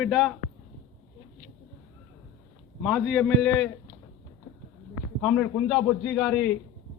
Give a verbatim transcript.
బిడ్డ మాజీ MLA comrade Kunja బుజ్జి గారి